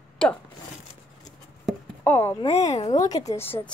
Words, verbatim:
Go. Oh man, look at this. It's